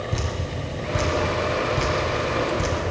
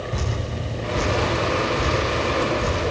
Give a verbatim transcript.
(no speech)